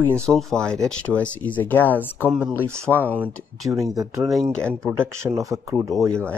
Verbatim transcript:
Chlorine sulfide H two S is a gas commonly found during the drilling and production of a crude oil